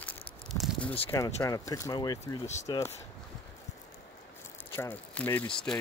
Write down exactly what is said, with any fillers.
I'm just kind of trying to pick my way through this stuff, trying to maybe stay